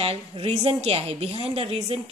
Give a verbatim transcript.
reason क्या है, behind the reason